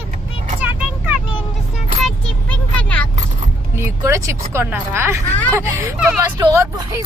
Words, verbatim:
నీకు కూడా చిప్స్ కొన్నారా? మా స్టోర్ బాయ్